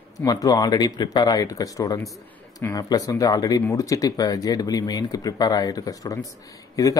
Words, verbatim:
மற்றும் already prepare ஆகிட்டு இருக்க ஸ்டூடெண்ட்ஸ் ப்ளஸ் வந்து ஆல்ரெடி முடிச்சுட்டு இப்போ ஜேடபிள்யூ மெயினுக்கு ப்ரிப்பேர் ஆகிட்டு இருக்க ஸ்டூடெண்ட்ஸ் இதுக்கு